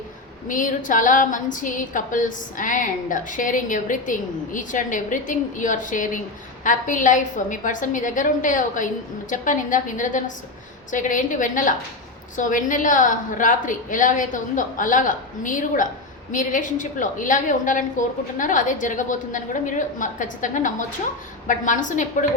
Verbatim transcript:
మీరు చాలా మంచి couples and sharing everything, each and everything you are sharing, happy life. Me person మీ దగ్గర ఉంటే ఒక చెప్పాను ఇందాక ఇంద్రధనస్సు. సో ఇక్కడ ఏంటి వెన్నెల. సో వెన్నెల రాత్రి ఎలాగైతే ఉందో అలాగా మీరు కూడా మీ రిలేషన్షిప్లో ఇలాగే ఉండాలని కోరుకుంటున్నారో అదే జరగబోతుందని కూడా మీరు ఖచ్చితంగా నమ్మొచ్చు. బట్ మనసుని ఎప్పుడు